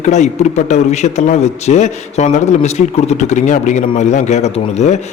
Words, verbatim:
இப்படிப்பட்ட ஒரு விஷயத்தெல்லாம் வச்சு ஸோ அந்த இடத்துல மிஸ்லீட் கொடுத்துட்ருக்கிறீங்க அப்படிங்கிற மாதிரி தான் கேட்க தோணுது.